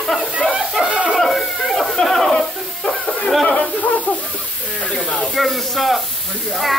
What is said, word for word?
Think about it.